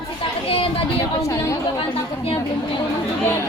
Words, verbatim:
Si takutnya yang tadi yang kamu bilang juga kan takutnya belum punya rumah juga.